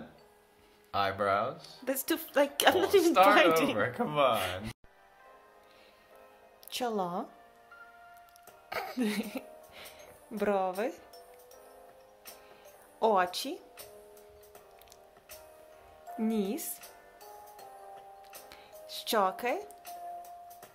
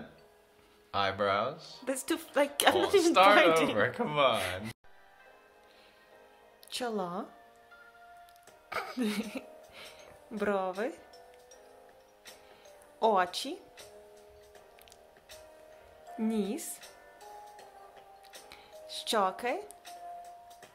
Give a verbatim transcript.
Eyebrows. That's too, like, I'm oh, not even start pointing. Over, come on. Чоло. Брови. Очі. Ніс. Щоки.